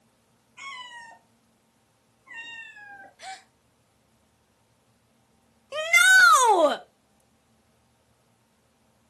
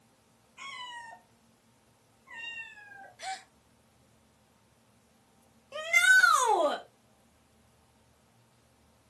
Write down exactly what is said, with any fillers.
No!